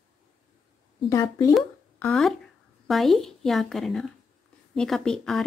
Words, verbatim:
W R Y යා කරනවා. මේක අපි R